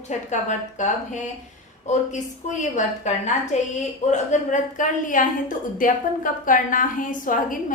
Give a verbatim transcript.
छठ का व्रत कब है और किसको ये व्रत करना चाहिए, और अगर व्रत कर लिया है तो उद्यापन कब करना है, सुहागिन